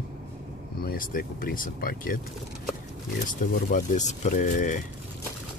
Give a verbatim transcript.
Nu este cuprins în pachet. Este vorba despre